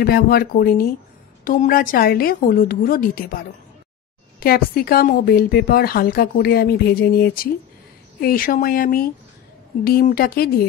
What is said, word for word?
ব্যবহার করিনি, তোমরা চাইলে হলুদ গুঁড়ো দিতে পারো। ক্যাপসিকাম ও বেল পেপার হালকা করে আমি ভেজে নিয়েছি। এই সময় আমি ডিমটাকে দিয়ে